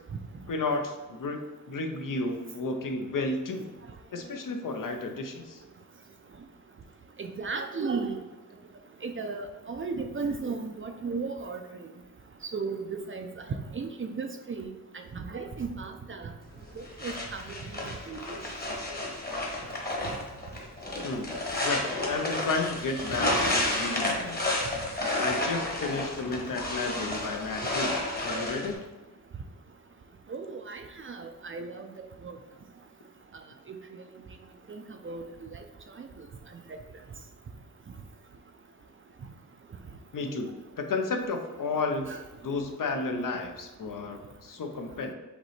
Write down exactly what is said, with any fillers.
Quinoa gr- Grigio working well too, especially for lighter dishes. Exactly. It uh, all depends on what you are ordering. So, besides an ancient history and amazing pasta, what else have you been into? Hmm. Well, I've been trying to get back into reading again. I just finished The Midnight Library by Matt Haig. Have you read it? Oh, I have. I love that book. Uh, it really made me think about life choices and regrets. Me too. The concept of all those parallel lives were so compelling.